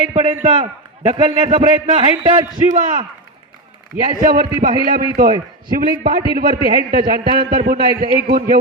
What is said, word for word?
पर्यंत ढकलण्याचा प्रयत्न, हँडटच शिवा याच्यावरती पाहायला मिळतोय. शिवलिंग पाटील वरती हँडटच आणि त्यानंतर पुन्हा एकदा एक गुण घेऊन